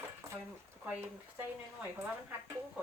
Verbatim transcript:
คอยคอยใส่หน่อยๆเพราะว่ามันหัดกุ้ง